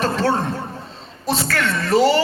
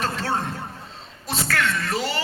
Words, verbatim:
महत्वपूर्ण उसके लोग